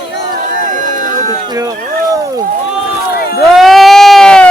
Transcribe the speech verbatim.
됐어요.